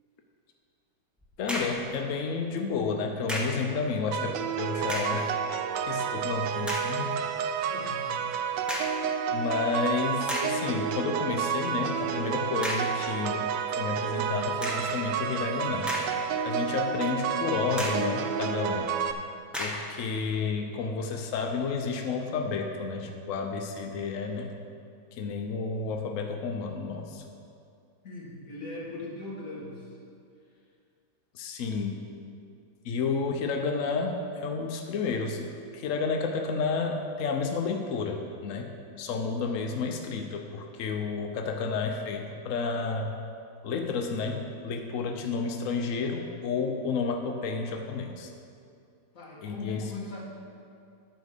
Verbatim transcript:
Cara, é bem de boa, né? Pelo menos assim pra mim. Eu acho que é porque eu já estudo há um tempinho. Mas, assim, quando eu comecei, né? A primeira coisa que foi me apresentada foi justamente o Hiraganã. A gente aprende por ordem, né? Cada um. Porque, como você sabe, não existe um alfabeto, né? Tipo A, B, C, D, E, né? Que nem o alfabeto romano nosso. Sim, ele é por ideogramas. Sim. E o Hiragana é um dos primeiros. Hiragana e Katakana tem a mesma leitura, né? Só muda mesmo a escrita, porque o Katakana é feito para letras, né? Leitura de nome estrangeiro ou onomatopeia em japonês. Tá, e como E é isso. começar?